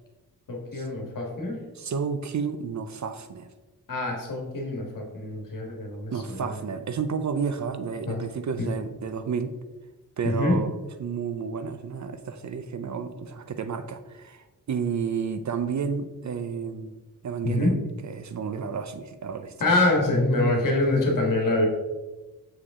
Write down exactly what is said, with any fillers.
Só que no Fafnir? So Q no Fafner. Ah, só que no Fafnir, fíjate que no me No, suena. Fafner. Es un poco vieja, de, de principios de, de dos mil, pero Ujú. es muy, muy buena. Es una de estas series que, me, o sea, que te marca. Y también eh, Evangelion, Ujú. que supongo que la habrás, vi- habrás visto. Ah, sí, me Evangelio, de hecho también la vi.